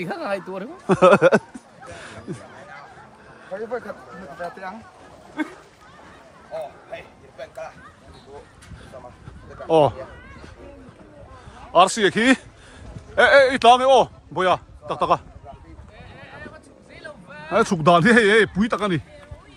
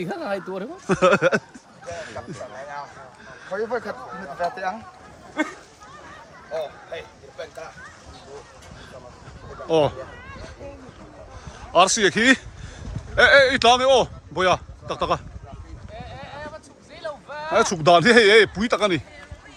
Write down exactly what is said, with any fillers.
khác hai tua đúng không? Phải phải khát khát tiếng. Oh, Arsi aqui. Ê ê ê, tao này ô, bồi à, tắc tắc à. Ê, chụp đàn thế, ê, bùi tắc à nè.